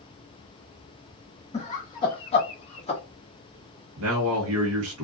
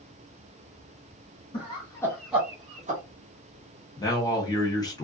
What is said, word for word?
Now I'll hear your story.